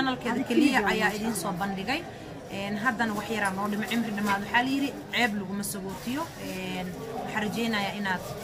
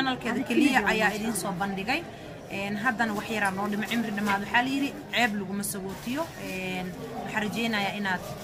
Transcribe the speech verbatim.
channelkeeda kaliya ayaa idin soo bandhigay een haddana wax yar aan noo dhimay cimri dhamaad waxa la yiri ceeb lagu ma sagootiyo een waxa rajeenayaa inaad